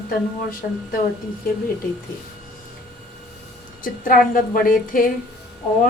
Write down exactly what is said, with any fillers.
तनु और संतवती के बेटे थे। चित्रांगद बड़े थे और